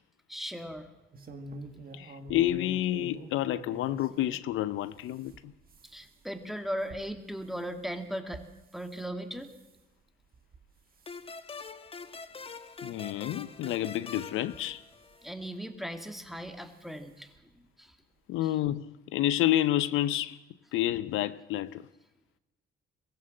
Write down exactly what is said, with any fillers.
Sure. E V uh, like one rupees to run one kilometer. Petrol dollar eight to dollar ten per ki- per kilometer. Hmm, like a big difference. And E V prices high upfront. Hmm. Initially investments pays back later.